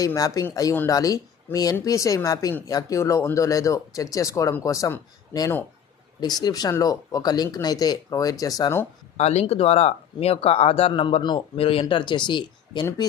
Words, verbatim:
Mapping అయి ఉండాలి. మీ NPCI mapping యాక్టివ్లో ఉందో లేదో చెక్ చేసుకోవడం కోసం నేను డిస్క్రిప్షన్లో ఒక లింక్ని అయితే ప్రొవైడ్ చేస్తాను. ఆ లింక్ ద్వారా మీ యొక్క ఆధార్ నంబర్ను మీరు ఎంటర్ చేసి ఎన్పి